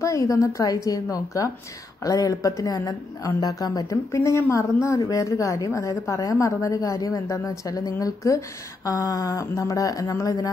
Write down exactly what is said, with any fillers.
അപ്പോൾ ഇതൊന്ന് ട്രൈ ചെയ്ത് നോക്കുക. വളരെ എളുപ്പത്തിന് തന്നെ ഉണ്ടാക്കാൻ പറ്റും. പിന്നെ ഞാൻ മറന്ന വേറൊരു കാര്യം, അതായത് പറയാൻ മറന്നൊരു കാര്യം എന്താണെന്ന് വെച്ചാൽ, നിങ്ങൾക്ക് നമ്മുടെ നമ്മളിതിനകത്ത്